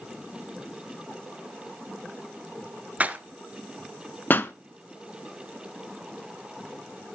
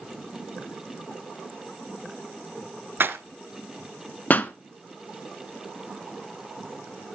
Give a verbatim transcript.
(no speech)